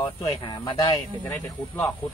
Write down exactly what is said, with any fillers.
ช่วยหามาได้เดี๋ยวจะได้ไปขุดลอกขุด